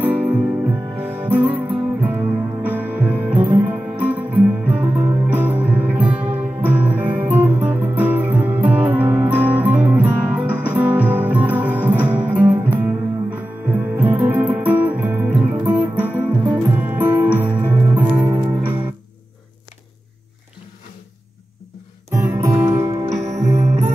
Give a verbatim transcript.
(no speech)